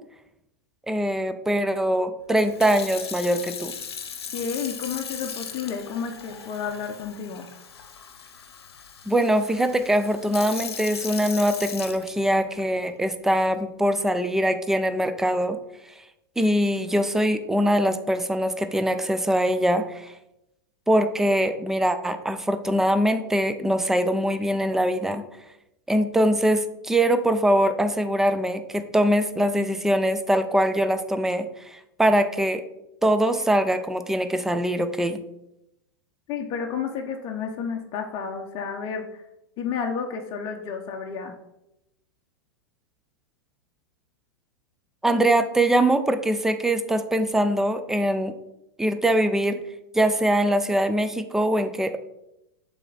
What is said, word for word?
eh, pero treinta años mayor que tú. ¿Qué? ¿Y cómo es eso posible? ¿Cómo es que puedo hablar contigo? Bueno, fíjate que afortunadamente es una nueva tecnología que está por salir aquí en el mercado y yo soy una de las personas que tiene acceso a ella porque, mira, a- afortunadamente nos ha ido muy bien en la vida. Entonces, quiero por favor asegurarme que tomes las decisiones tal cual yo las tomé para que todo salga como tiene que salir, ¿ok? Sí, pero ¿cómo sé que esto no es una estafa? O sea, a ver, dime algo que solo yo sabría. Andrea, te llamo porque sé que estás pensando en irte a vivir, ya sea en la Ciudad de México o en que